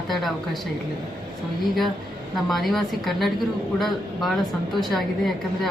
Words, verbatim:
ಮಾತಾಡೋ ಅವಕಾಶ ಇರಲಿಲ್ಲ. ಸೊ ಈಗ ನಮ್ಮ ಅನಿವಾಸಿ ಕನ್ನಡಿಗರು ಕೂಡ ಭಾಳ ಸಂತೋಷ ಆಗಿದೆ. ಯಾಕಂದರೆ